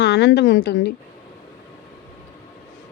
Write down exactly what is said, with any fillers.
ఆనందం ఉంటుంది.